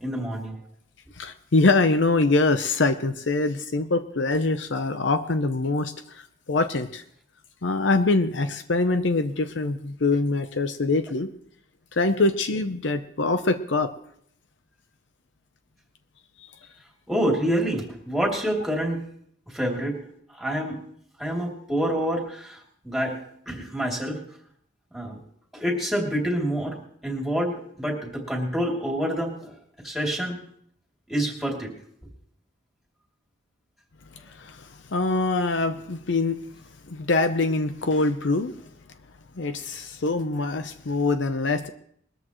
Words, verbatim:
in the morning. Yeah, you know, yes, I can say the simple pleasures are often the most potent. Uh, I've been experimenting with different brewing methods lately, trying to achieve that perfect cup. Oh, really? What's your current favorite? I am I am a pour over guy myself. Uh, it's a bit more involved, but the control over the extraction is worth it. Uh, I've been dabbling in cold brew. It's so much more than less